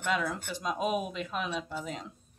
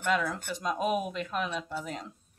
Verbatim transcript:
better because my oil will be hot enough by then.